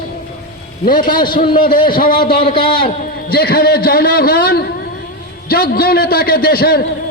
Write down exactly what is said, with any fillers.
নেতা শূন্য দেশ হওয়া দরকার, যেখানে জনগণ যোগ্য নেতাকে দেশের